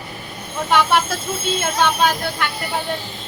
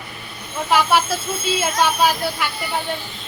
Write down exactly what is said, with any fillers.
ওর পাপার তো ছুটি, ওর পাপা তো থাকতে পারবে